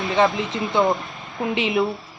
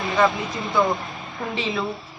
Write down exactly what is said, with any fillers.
ముందుగా బ్లీచింగ్తో కుండీలు